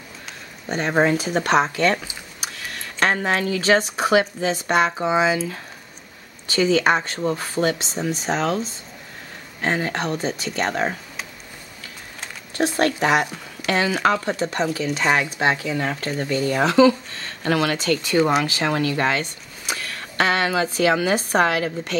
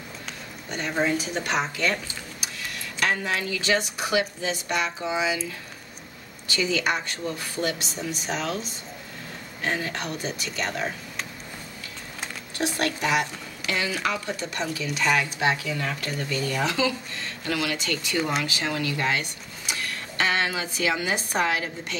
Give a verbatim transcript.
whatever into the pocket. And then you just clip this back on to the actual flips themselves, and it holds it together. Just like that. And I'll put the pumpkin tags back in after the video. I don't want to take too long showing you guys. And let's see, on this side of the page,